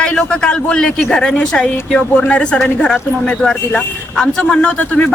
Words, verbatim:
काही लोक काल बोलले की घराणेशाही किंवा बोरणारे सरांनी घरातून उमेदवार दिला. आमचं म्हणणं होतं तुम्ही